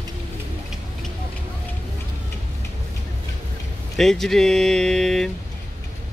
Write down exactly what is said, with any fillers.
Ecrin.